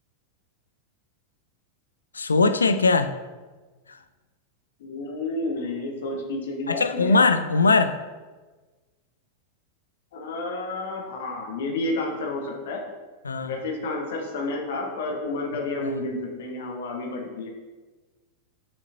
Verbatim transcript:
सोच है क्या? हम्म, नहीं, सोच पीछे की अच्छा, जाती है। उमर उमर। आ, हाँ, ये भी एक आंसर हो सकता है। हाँ। वैसे इसका आंसर समय था, पर उम्र का भी हम गिन सकते हैं कि हाँ वो आगे बढ़ गई है।